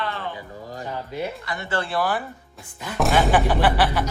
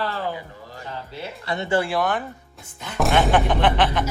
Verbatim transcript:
Wow. Sabi? Ano daw yon? Basta.